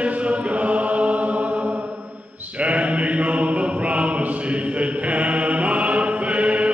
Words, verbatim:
of God, standing on the promises that cannot fail.